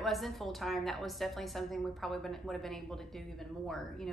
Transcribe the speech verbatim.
it wasn't full time, that was definitely something we probably been, would have been able to do even more, you know.